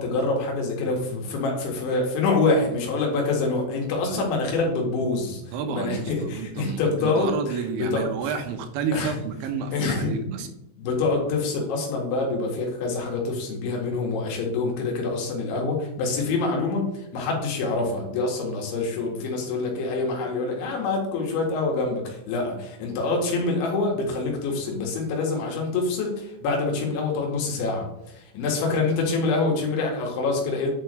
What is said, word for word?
تجرب حاجه زي كده في في في, في, في نوع واحد، مش هقول لك بقى كذا نوع، انت اصلا مناخيرك بتبوظ طبعا. انت بتقعد بتتعرض ل- يعني بتقعد روائح مختلفه في مكان مقفول عليك مثلا. بتقعد تفصل اصلا بقى، بيبقى فيها كذا حاجه تفصل بيها منهم، واشدهم كده كده اصلا القهوه. بس في معلومه ما حدش يعرفها، دي اصلا من اسرار الشغل. في ناس تقول لك ايه، اي محل يقول لك اه ما هات شويه قهوه جنبك، لا انت اه تشم القهوه بتخليك تفصل، بس انت لازم عشان تفصل بعد ما تشم القهوه تقعد نص ساعه. الناس فاكره ان انت تشم القهوه وتشم ريحه خلاص كده ايه